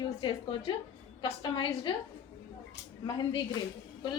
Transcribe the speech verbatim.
Use చేసుకోవచ్చు. Customized mehndi green.